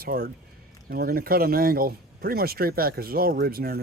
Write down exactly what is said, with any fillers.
It's hard. And we're going to cut an angle pretty much straight back because there's all ribs in there.